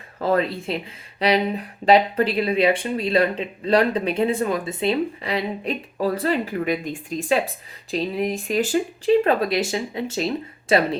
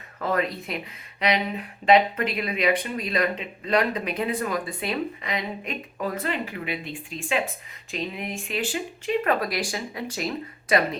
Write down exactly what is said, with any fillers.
or ethane, and that particular reaction we learned it, learned the mechanism of the same, and it also included these three steps: chain initiation, chain propagation, and chain termination.